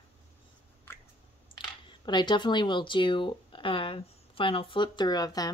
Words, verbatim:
But I definitely will do a final flip through of them.